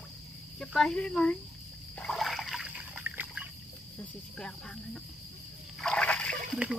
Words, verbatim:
จะไปได้ไหมจะสิไปเอาพังแล้วเนาะ